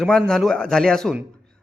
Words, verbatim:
निर्माण झालो झाले असून